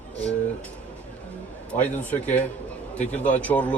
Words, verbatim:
Aydın Söke, Tekirdağ Çorlu,